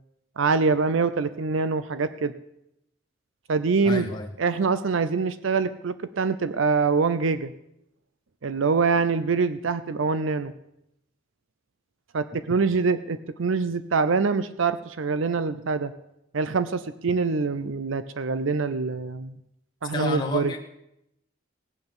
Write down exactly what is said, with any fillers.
عالية بقى مية وتلاتين نانو وحاجات كده. فدي ايوه ايوه. إحنا أصلًا عايزين نشتغل الclock بتاعنا تبقى واحد جيجا، اللي هو يعني الperiod بتاعها تبقى واحد نانو. فالتكنولوجي د التكنولوجيز التعبانة مش هتعرف تشغّل لنا البتاع ده، هي الخمسة وستين ال اللي هتشغّل لنا ال تشتغل إحنا على واحد جيجا؟